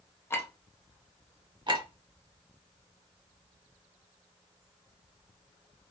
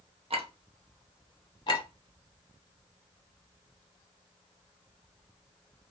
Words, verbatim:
(no speech)